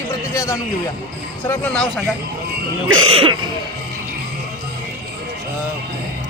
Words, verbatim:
प्रतिक्रिया जाणून घेऊया. सर आपलं नाव सांगा.